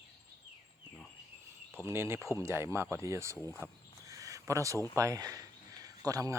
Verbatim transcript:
ผมเน้นให้พุ่มใหญ่มากกว่าที่จะสูงครับเพราะถ้าสูงไปก็ทำงาน